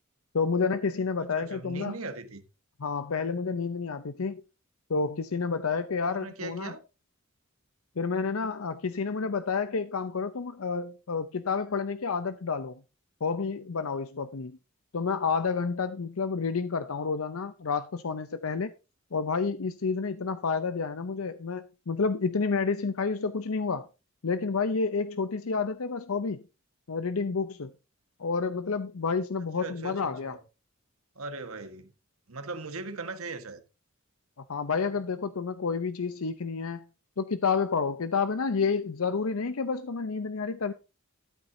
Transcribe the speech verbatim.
तो मुझे ना किसी ने बताया कि अच्छा, तुम ना, नींद नहीं आती थी? हाँ पहले मुझे नींद नहीं आती थी, तो किसी ने बताया कि फिर यार तुमने क्या तू ना, किया? फिर मैंने ना अ, किसी ने मुझे बताया कि एक काम करो तुम, अ, अ, किताबें पढ़ने की आदत डालो, हॉबी बनाओ इसको अपनी। तो मैं आधा घंटा मतलब रीडिंग करता हूँ रोजाना रात को सोने से पहले। और भाई इस चीज ने इतना फायदा दिया है ना मुझे, मैं मतलब इतनी मेडिसिन खाई उससे कुछ नहीं हुआ, लेकिन भाई ये एक छोटी सी आदत है बस, हॉबी रीडिंग बुक्स, और मतलब भाई इसने अच्छा बहुत अच्छा मजा अच्छा आ गया। अच्छा। अरे भाई, मतलब मुझे भी करना चाहिए शायद। हाँ भाई अगर देखो तुम्हें कोई भी चीज सीखनी है तो किताबें पढ़ो, किताबें ना, ये जरूरी नहीं कि बस तुम्हें नींद नहीं आ रही तभी